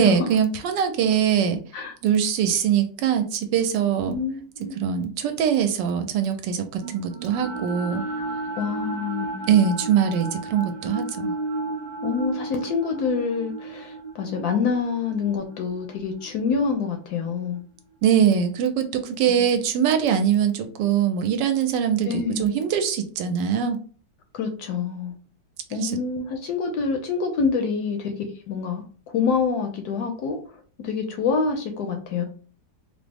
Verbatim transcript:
네. 그냥 편하게 놀 수 있으니까 집에서 음. 이제 그런 초대해서 저녁 대접 같은 것도 하고 와. 예. 주말에 이제 그런 것도 하죠. 어 사실 친구들 맞아요. 만나는 것도 되게 중요한 것 같아요. 네. 그리고 또 음. 그게 주말이 아니면 쪼끔 뭐 일하는 사람들도 있고 좀 네. 힘들 수 있잖아요. 그렇죠. 그래서 어 사실 친구들 친구분들이 되게 뭔가 고마워하기도 하고 되게 좋아하실 것 같아요.